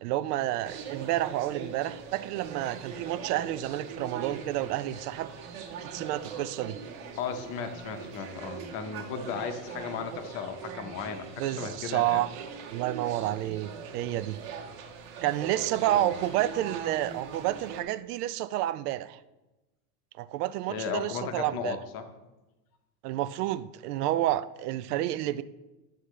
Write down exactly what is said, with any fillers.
اللي هم امبارح واول امبارح. فاكر لما كان في ماتش اهلي وزمالك في رمضان كده والاهلي انسحب؟ اكيد سمعت القصه دي. اه سمعت سمعت سمعت اه كان المفروض عايز حاجه معينه تحصل او حكم معين او حاجه شبه كده. صح، الله ينور عليك، هي دي. كان لسه بقى عقوبات عقوبات الحاجات دي لسه طالعه امبارح. عقوبات الماتش ده لسه طالعه امبارح. صح، المفروض ان هو الفريق اللي بي